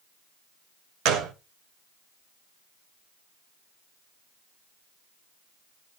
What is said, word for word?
(no speech)